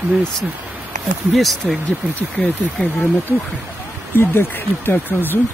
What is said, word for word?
от места, где протекает река Громотуха, и до хребта Колзун